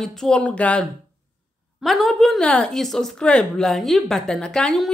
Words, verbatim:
anyị tụọlụ gị alụ mana ọ bụrụ na ị subscribe la anyị bata na ka anyị